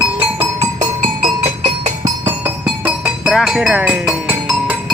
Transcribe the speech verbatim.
Terakhir ay